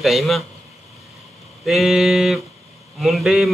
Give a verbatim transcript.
time ते मुंडे